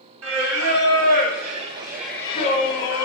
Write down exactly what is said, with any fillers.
(no speech)